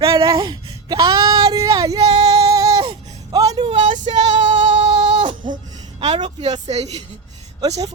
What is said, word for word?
rere kárí ayé Olúwa ṣe o. Àròpin ọ̀sẹ̀ yìí ó ṣe